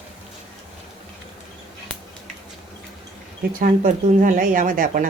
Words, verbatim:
हे छान परतून झालं. यामध्ये आपण